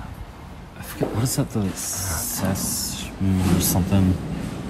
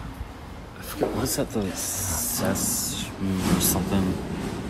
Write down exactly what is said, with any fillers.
I forget, what is it, the S S or something?